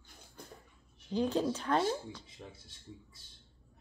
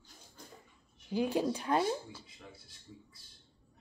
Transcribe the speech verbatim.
You getting tired? Squeak. She likes the squeaks.